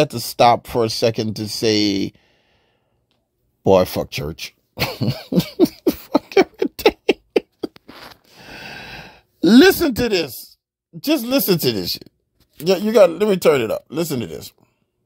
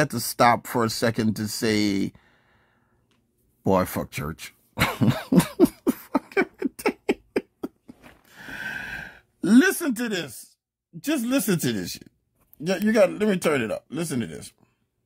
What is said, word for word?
have to stop for a second to say, boy, fuck church. Fuck everything. Listen to this. Just listen to this shit. You got, let me turn it up. Listen to this.